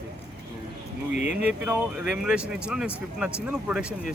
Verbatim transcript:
నువ్వు ఏం చెప్పినావు, రెమ్యునరేషన్ ఇచ్చినావు, నీకు స్క్రిప్ట్ నచ్చింది, నువ్వు ప్రొడక్షన్ చేసి